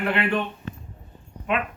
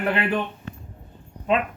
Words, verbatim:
na ganito. Part